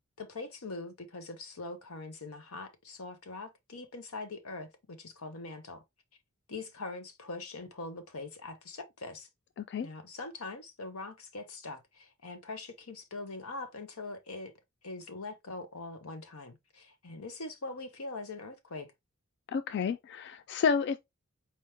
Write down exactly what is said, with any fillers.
The plates move because of slow currents in the hot, soft rock deep inside the earth, which is called the mantle. These currents push and pull the plates at the surface. Okay. Now, sometimes the rocks get stuck and pressure keeps building up until it is let go all at one time. And this is what we feel as an earthquake. Okay. So if